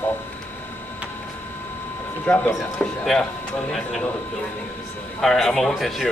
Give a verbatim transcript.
Good job, though. Yeah. I, I know the building is like. All right, I'm gonna look at you.